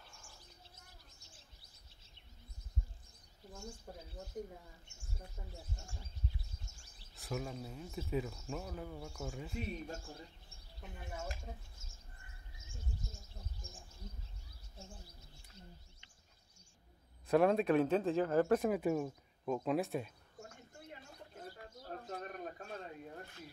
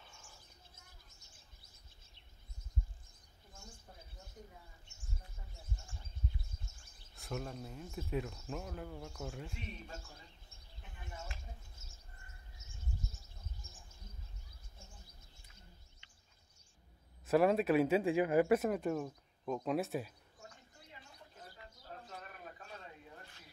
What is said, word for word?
Vamos por el bote y la tratan de atrapar. Solamente, pero no, luego va a correr. Sí, va a correr. Como la otra. Solamente que lo intente yo. A ver, préstame tu... O con este. Con el tuyo, ¿no? Porque me está duro. Agarra la cámara y a ver si...